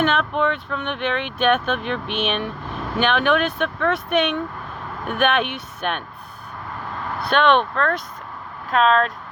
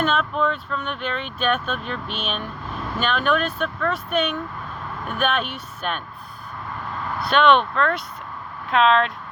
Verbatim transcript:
Upwards from the very depth of your being. Now notice the first thing that you sense. So first card,